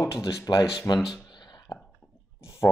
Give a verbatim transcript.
total displacement